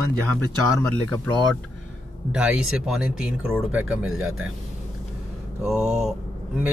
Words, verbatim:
जहाँ पे चार मरले का प्लॉट ढाई से पौने तीन करोड़ रुपए का मिल जाता है। तो